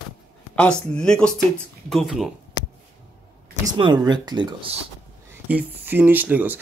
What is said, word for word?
as Lagos State Governor, this man wrecked Lagos. He finished Lagos.